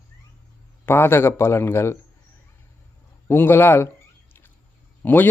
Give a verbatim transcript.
பாதக பலன்கள். உங்களால் முயற்சி